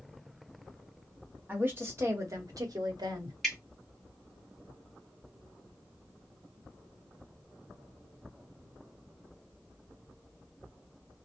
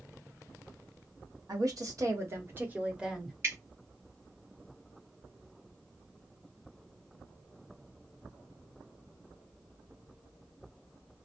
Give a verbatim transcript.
I wish to stay with them, particularly then.